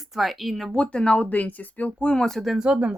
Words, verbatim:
і не бути наодинці. Спілкуємось один з одним.